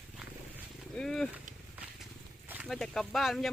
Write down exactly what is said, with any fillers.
เออมาจากกลับบ้านมันยัง